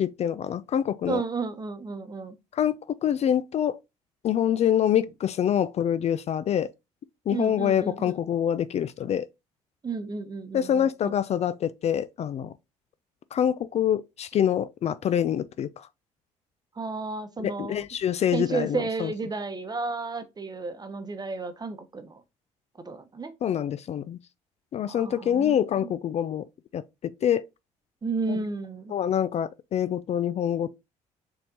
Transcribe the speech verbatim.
っていうのかな、韓国の、うんうんうんうんうん、韓国人と日本人のミックスのプロデューサーで、日本語、英語、韓国語ができる人で、うんうんうんうん、でその人が育てて、あの韓国式の、まあ、トレーニングというか、あその練習生時代の練習生時代はっていうあの時代は韓国のことだったね。そうなんですそうなんです。だからその時に韓国語もやってて、うん、あとはなんか英語と日本語